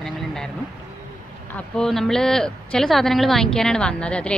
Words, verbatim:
സാധനങ്ങളുണ്ടായിരുന്നു. അപ്പോൾ നമ്മൾ ചില സാധനങ്ങൾ വാങ്ങിക്കാനാണ് വന്നത്. അതിൽ